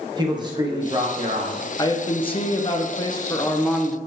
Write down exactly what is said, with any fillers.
People discreetly drop me around. I have been seeing about a place for Armand.